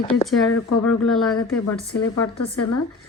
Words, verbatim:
চেয়ারের কভারগুলো লাগাতে, বাট ছেলে পারতেছে না।